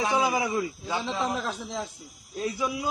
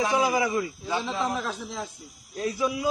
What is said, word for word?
চলাফেরা করি, এই জন্য তো আমরা কাছে নিয়ে আসছি। এই জন্য